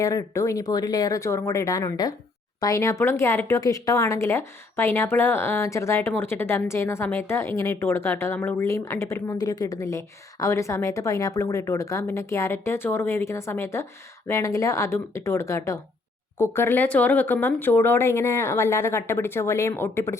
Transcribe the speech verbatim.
Layer ഇട്ടു. ഇനിയിപ്പോൾ ഒരു ലെയർ ചോറും കൂടെ ഇടാനുണ്ട്. പൈനാപ്പിളും ക്യാരറ്റും ഒക്കെ ഇഷ്ടമാണെങ്കിൽ പൈനാപ്പിൾ ചെറുതായിട്ട് മുറിച്ചിട്ട് ദം ചെയ്യുന്ന സമയത്ത് ഇങ്ങനെ ഇട്ട് കൊടുക്കാം കേട്ടോ. നമ്മൾ ഉള്ളിയും അണ്ടിപ്പരിപ്പ് മുന്തിരിയൊക്കെ ഇടുന്നില്ലേ, ആ ഒരു സമയത്ത് പൈനാപ്പിളും കൂടി ഇട്ട് കൊടുക്കാം. പിന്നെ ക്യാരറ്റ് ചോറ് വേവിക്കുന്ന സമയത്ത് വേണമെങ്കിൽ അതും ഇട്ട് കൊടുക്കാം കേട്ടോ. കുക്കറിൽ ചോറ് വെക്കുമ്പം ചൂടോടെ ഇങ്ങനെ വല്ലാതെ കട്ട പിടിച്ച പോലെയും ഒട്ടിപ്പിടിച്ച